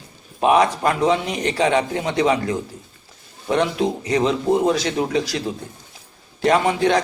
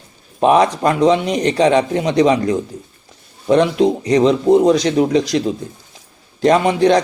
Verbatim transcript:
पाच पांडवांनी एका रात्रीमध्ये बांधले होते, परंतु हे भरपूर वर्षे दुर्लक्षित होते. त्या मंदिरात